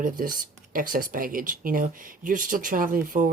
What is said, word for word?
of this excess baggage. You know, you're still traveling forward.